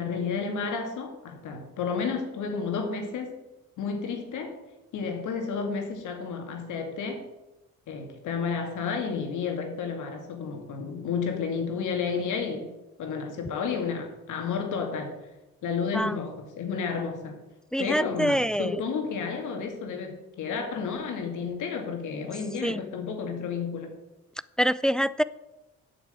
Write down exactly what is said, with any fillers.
La realidad del embarazo, hasta por lo menos tuve como dos meses muy triste y después de esos dos meses ya como acepté eh, que estaba embarazada y viví el resto del embarazo como con mucha plenitud y alegría y cuando nació Paoli un amor total, la luz de ah. los ojos, es una hermosa. Fíjate. Pero supongo que algo de eso debe quedar, ¿no? En el tintero porque hoy en día sí. me cuesta un poco nuestro vínculo. Pero fíjate